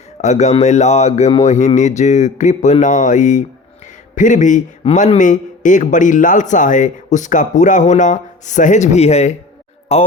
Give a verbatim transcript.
अगम लाग मोहि निज कृपनाई। फिर भी मन में एक बड़ी लालसा है, उसका पूरा होना सहज भी है।